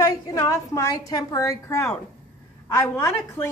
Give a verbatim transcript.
Taking off my temporary crown. I want to clean